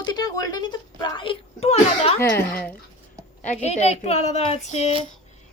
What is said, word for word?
প্রতিটা গোল্ডেনই তো প্রায় একটু আলাদা। হ্যাঁ হ্যাঁ একই টাইপের, একটু আলাদা আছে।